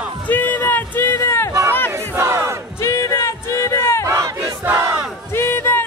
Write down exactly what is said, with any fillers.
जीवे जीवे पाकिस्तान, जीवे जीवे पाकिस्तान, जीवे